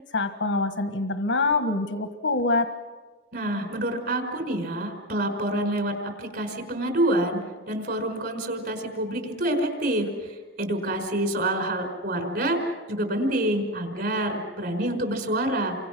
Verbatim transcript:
saat pengawasan internal belum cukup kuat. Nah, menurut aku nih ya, pelaporan lewat aplikasi pengaduan dan forum konsultasi publik itu efektif. Edukasi soal hal keluarga juga penting agar berani untuk bersuara.